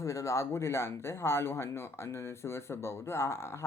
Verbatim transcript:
ವಿಧದ ಆಗುವುದಿಲ್ಲ ಅಂದರೆ ಹಾಲು ಹಣ್ಣು ಅನ್ನು ಸೇವಿಸಬಹುದು.